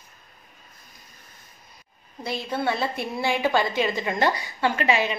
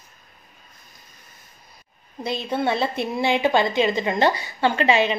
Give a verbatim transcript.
ഇത് നല്ല തിന്നായിട്ട് പരത്തി എടുത്തിട്ടുണ്ട്. നമുക്ക് ഡയഗണൽ